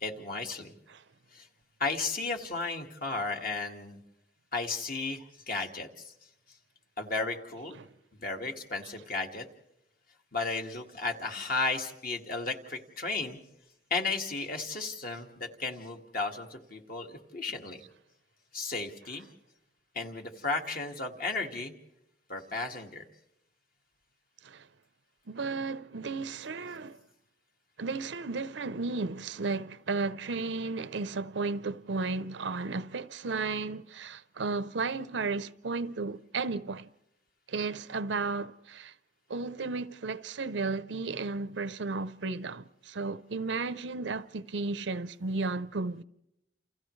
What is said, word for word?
it wisely. I see a flying car and I see gadgets. A very cool, very expensive gadget. But I look at a high speed electric train and I see a system that can move thousands of people efficiently, safety, and with the fractions of energy per passenger. But they serve they serve different needs. Like a train is a point to point on a fixed line, a flying car is point to any point. It's about ultimate flexibility and personal freedom. So imagine the applications beyond convenience.